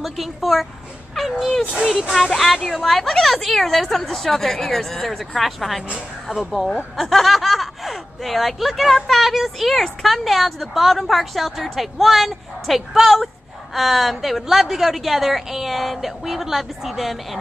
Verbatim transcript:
Looking for a new sweetie pie to add to your life. Look at those ears. I just wanted to show off their ears because there was a crash behind me of a bowl. They're like, look at our fabulous ears. Come down to the Baldwin Park Shelter. Take one, take both. Um, they would love to go together, and we would love to see them. And